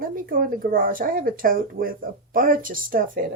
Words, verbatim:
Let me go in the garage. I have a tote with a bunch of stuff in it.